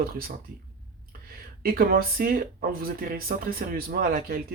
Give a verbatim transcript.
votre santé. Et commencez en vous intéressant très sérieusement à la qualité